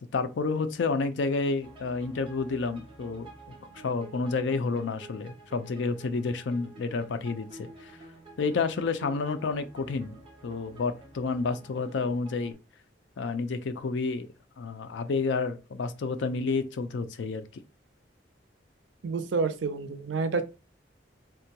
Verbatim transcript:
তারপরেও হচ্ছে অনেক জায়গায় ইন্টারভিউ দিলাম, তো সব কোনো জায়গায় হলো না আসলে, সব জায়গায় হচ্ছে রিজেকশন লেটার পাঠিয়ে দিচ্ছে। তো এটা আসলে সামলানোটা অনেক কঠিন। তো বর্তমান বাস্তবতা অনুযায়ী আহ, নিজেকে খুবই আহ, আবেগ আর বাস্তবতা মিলিয়ে চলতে হচ্ছে এই আর কি। বুঝতে পারছি বন্ধু, না এটা